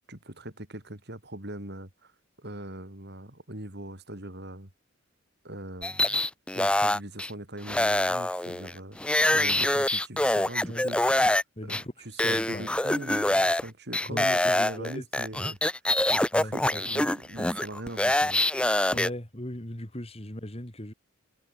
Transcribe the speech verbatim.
Tu peux traiter quelqu'un qui a un problème euh, euh, au niveau, c'est-à-dire euh, euh, de stabiliser son état émotionnel, c'est-à-dire euh, euh, des cognitifs cérébraux. Mais du coup, Tu sais agir ensemble, quand tu es quand même assez généraliste, mais ouais, ça n'a rien à voir. ouais, oui, du coup, j'imagine que